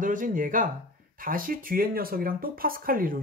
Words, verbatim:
만들어진 얘가 다시 뒤에 녀석이랑 또 파스칼 이론이